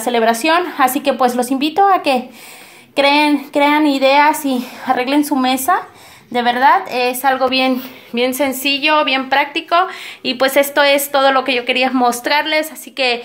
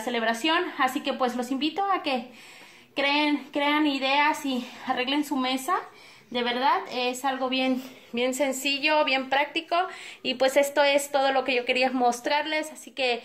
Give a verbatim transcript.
celebración, así que pues los invito a que creen, crean ideas y arreglen su mesa. De verdad es algo bien, bien sencillo, bien práctico, y pues esto es todo lo que yo quería mostrarles, así que